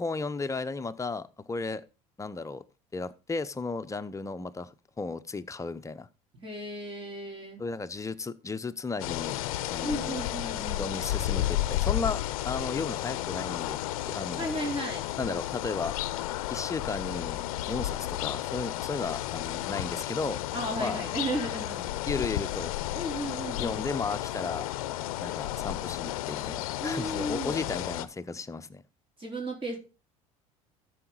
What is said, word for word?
本を読んでる間にまたこれなんだろうってなってそのジャンルのまた本を次買うみたいな。へえ。そういうなんか呪術呪術つなぎに読み進めていってそんなあの読むの早くないのであの、はいはいはい、なんだろう例えばいっしゅうかんによんさつとかそういう、そういうのはあのないんですけどあ、まあ、はいはい、ゆるゆると読んでまあ飽きたらなんか散歩しに行ってみたいな感じでお、おじいちゃんみたいな生活してますね。自分のペー